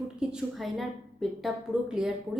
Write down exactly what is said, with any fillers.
Food কিচ্ছু খাই না, পেটটা পুরো ক্লিয়ার করি।